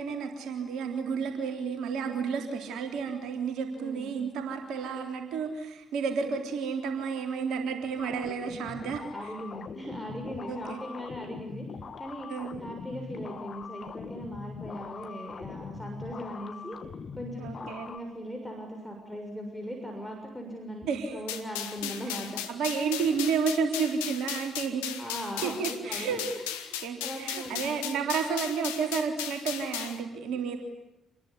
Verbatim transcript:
నచ్చింది. అన్ని గుళ్ళకి వెళ్ళి మళ్ళీ ఆ గుడిలో స్పెషాలిటీ అంట ఇన్ని చెప్తుంది, ఇంత మార్పు ఎలా అన్నట్టు నీ దగ్గరకు వచ్చి ఏంటమ్మా ఏమైంది అన్నట్టు ఏం అడగలేదా షాక్గా? అడిగింది, షాకింగ్గానే అడిగింది, కానీ హ్యాపీగా ఫీల్ అయిపోయింది. సో ఇప్పటికైనా మారిపోయాలి సంతోషం అనేసి కొంచెం హ్యాపీగా ఫీల్ అయ్యి తర్వాత సర్ప్రైజ్గా ఫీల్ అయ్యి తర్వాత కొంచెం నన్ను స్లోగా అనుకుంది అన్నమాట. అబ్బా ఏంటి ఇన్ని ఎమోషన్స్ చూపించిందా అంటే అదే నవరాత్రులన్నీ ఒకేసారి వచ్చినట్టు ఉన్నాయా ఆంటీకి నీ మీద?